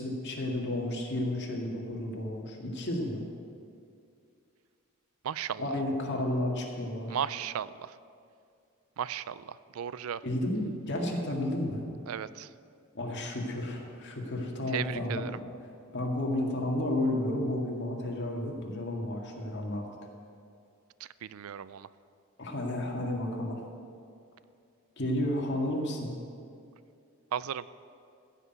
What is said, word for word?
şeyde doğmuş, yirmi üç elli dokuzda doğmuş. İkiz mi? Maşallah. Aynı karnından çıkıyorlar. Maşallah. Maşallah. Doğru cevap. Bildin mi? Gerçekten bildin mi? Evet. Ay şükür. Şükür. Tamam, Tebrik tamam. ederim. Ben Goblin tarafından ölmüyorum. Goblin bana tecavüz etti. Hocam onu bağışlıyor herhalde artık. Tık bilmiyorum onu. Hadi hadi bakalım. Geliyor, hazır mısın? Hazırım.